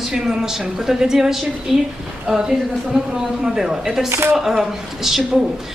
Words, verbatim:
швейную машинку, это для девочек, и э, фрезерный станок роллинг модела. Это все э, с ЧПУ.